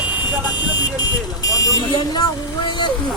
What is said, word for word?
biryani